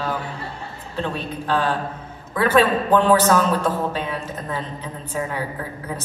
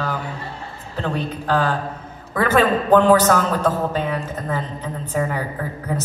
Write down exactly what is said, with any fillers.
Um, it's been a week. Uh, we're gonna play one more song with the whole band, and then and then Sarah and I are, are gonna